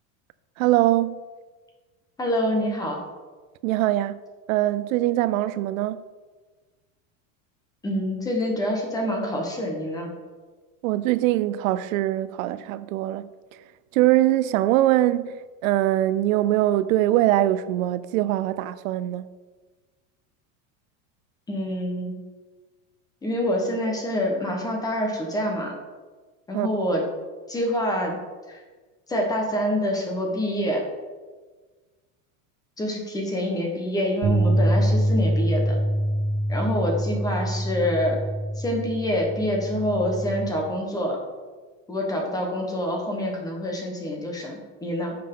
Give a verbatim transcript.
Hello，Hello，你好。你好呀，嗯，最近在忙什么呢？嗯，最近主要是在忙考试，你呢？我最近考试考的差不多了，就是想问问，嗯，你有没有对未来有什么计划和打算呢？嗯，因为我现在是马上大二暑假嘛，然后嗯，我计划在大三的时候毕业，就是提前一年毕业，因为我们本来是四年毕业的。然后我计划是先毕业，毕业之后先找工作，如果找不到工作，后面可能会申请研究生。你呢？